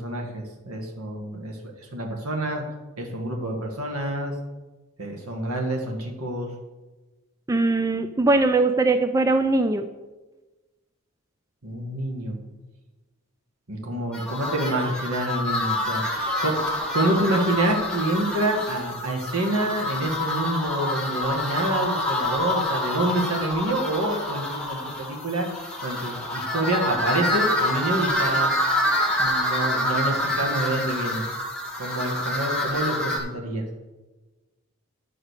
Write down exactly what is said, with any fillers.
personajes, es, un- es, es una persona, es un grupo de personas, eh, son grandes, son chicos, Mm, bueno, me gustaría que fuera un niño. un niño. ¿Y cómo, y cómo te lo imaginas al niño? O sea, ¿cómo, cómo te imaginas que entra a, a escena en ese mundo donde no hay nada, no se acabó, o sea, de dónde sale el niño? O en una película donde la historia aparece el niño y ya no, no nos fijamos de dónde viene. ¿Cómo, cómo, cómo lo presentarías?